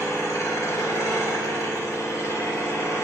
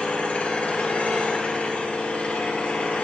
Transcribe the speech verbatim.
(no speech)